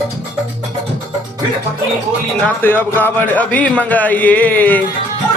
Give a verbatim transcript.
अपनी भोलीनाथ अब कावड़ अभी मंगाइए।